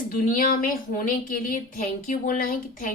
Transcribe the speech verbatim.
दुनिया में होने के लिए थैंक यू बोलना है कि थैंक